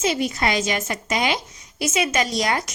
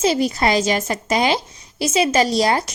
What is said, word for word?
से भी खाया जा सकता है। इसे दलिया